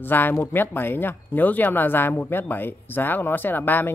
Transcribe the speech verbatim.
dài một mét bảy nhá. Nhớ cho em là dài một mét bảy, giá của nó sẽ là ba mươi